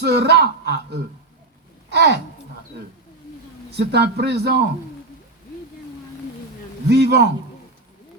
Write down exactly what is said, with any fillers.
sera à eux, est à eux. C'est un présent vivant